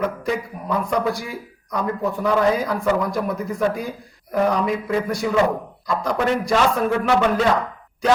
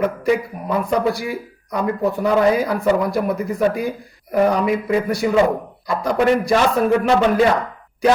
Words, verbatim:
प्रत्येक माणसापाशी आम्ही पोहोचणार आहे आणि सर्वांच्या मदतीसाठी आम्ही प्रयत्नशील राहू. आतापर्यंत ज्या संघटना बनल्या